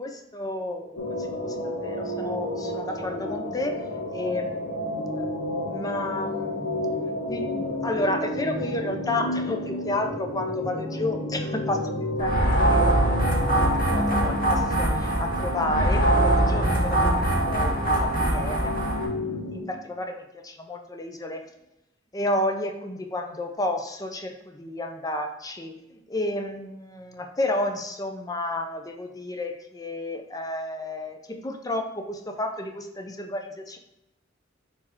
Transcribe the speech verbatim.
Questo, così, questo è vero, sono, sono d'accordo con te, e, ma di- allora è vero che io in realtà più che altro quando vado giù passo più tempo a, passo a trovare, quando giù mi sono in aereo. In particolare mi piacciono molto le isole Eolie, quindi quando posso cerco di andarci. E, mh, però insomma devo dire che, eh, che purtroppo questo fatto di questa disorganizzazione